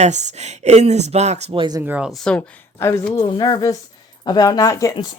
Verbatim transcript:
in this box, boys and girls. So I was a little nervous about not getting